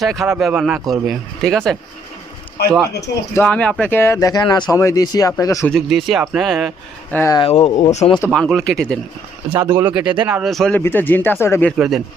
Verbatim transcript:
খারাপ ব্যবহার না করবে, ঠিক আছে? তো তো আমি আপনাকে দেখেন সময় দিয়েছি, আপনাকে সুযোগ দিয়েছি, আপনি ও সমস্ত বানগুলো কেটে দেন, জাদুগুলো কেটে দেন, আর শরীরের ভিতরে জিনটা আছে ওটা বের করে দেন।